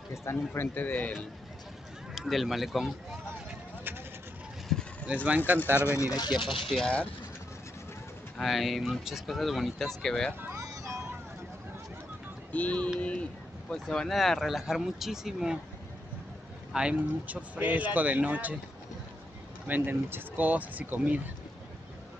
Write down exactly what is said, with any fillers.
que están enfrente del, del malecón. Les va a encantar venir aquí a pasear. Hay muchas cosas bonitas que ver. Y pues se van a relajar muchísimo. Hay mucho fresco de noche. Venden muchas cosas y comida.